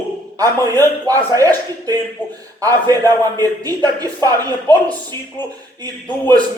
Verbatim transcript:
Amanhã, quase a este tempo, haverá uma medida de farinha por um ciclo e duas